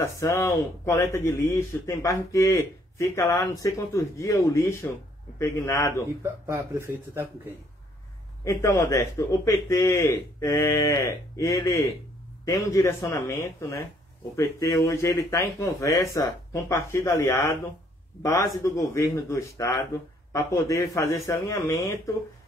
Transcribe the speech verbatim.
coleta de lixo. Tem bairro que fica lá não sei quantos dias o lixo impregnado. E para prefeito você está com quem? Então, Modesto, o P T, é, ele tem um direcionamento, né? O P T hoje ele está em conversa com o partido aliado, base do governo do estado, para poder fazer esse alinhamento